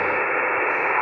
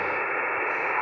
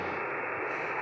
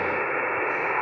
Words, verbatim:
(no speech)